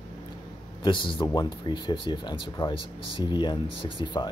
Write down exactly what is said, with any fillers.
This is the one three fiftieth Enterprise, C V N sixty-five.